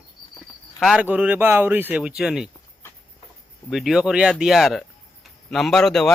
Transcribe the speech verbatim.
খার গরুরে বা আউরিছে বুঝছো নি ভিডিও করিয়া দিয়ার নাম্বারও দেওয়া